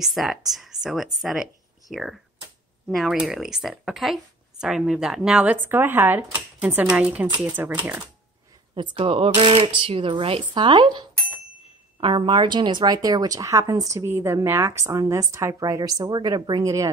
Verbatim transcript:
Set. So let's set it here. Now we release it. Okay. Sorry, I moved that. Now let's go ahead. And so now you can see it's over here. Let's go over to the right side. Our margin is right there, which happens to be the max on this typewriter. So we're going to bring it in.